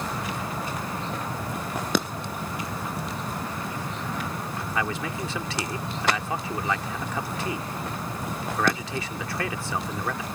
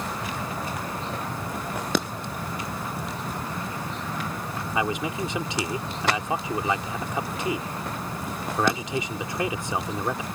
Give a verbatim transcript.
I was making some tea, and I thought you would like to have a cup of tea. Her agitation betrayed itself in the ribbon.